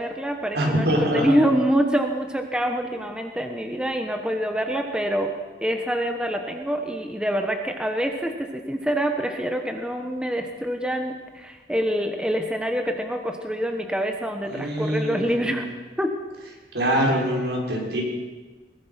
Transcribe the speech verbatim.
verla, parece irónico, he tenido mucho, mucho caos últimamente en mi vida y no he podido verla, pero esa deuda la tengo y, y de verdad que a veces, te soy sincera, prefiero que no me destruyan el, el escenario que tengo construido en mi cabeza donde transcurren los libros. Claro, no, no, te entiendo.